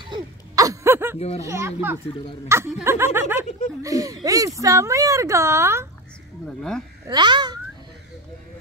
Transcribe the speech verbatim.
இங்க வர அம்மா எங்க பேசிட்டு வராங்க. ஏய் செமையா இருக்கா? இல்ல.